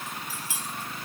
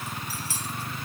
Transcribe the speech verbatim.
(no speech)